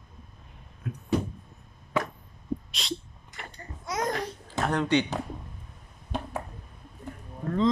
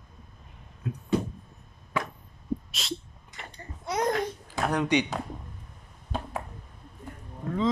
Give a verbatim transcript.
Alam tit.